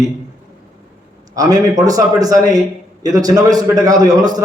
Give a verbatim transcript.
ఆమె మీ పడుసా పెడుసా అని ఏదో చిన్న వయసు బిడ్డ కాదు, యవనస్తురాలు